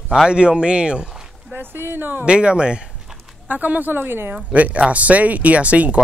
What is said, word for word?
Ay, Dios mío. Vecino. Dígame. ¿A cómo son los guineos? A seis y a cinco.